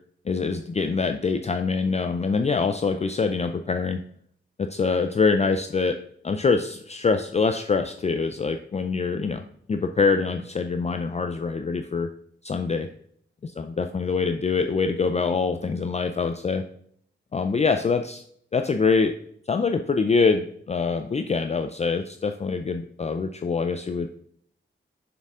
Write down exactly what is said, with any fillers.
is is getting that date time in, um, and then yeah, also like we said, you know, preparing. It's uh, it's very nice that I'm sure it's stress less stress too. It's like when you're you know you're prepared and like you said, your mind and heart is right, ready for Sunday. So definitely the way to do it, the way to go about all things in life, I would say. Um, but yeah, so that's that's a great. Sounds like a pretty good uh, weekend. I would say it's definitely a good uh, ritual. I guess you would